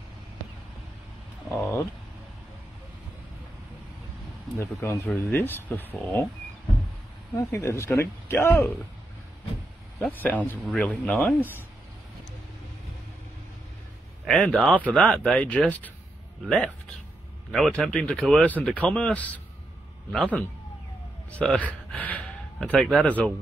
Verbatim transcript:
Odd. Never gone through this before. I think they're just going to go. That sounds really nice. And after that, they just left. No attempting to coerce into commerce. Nothing. So I take that as a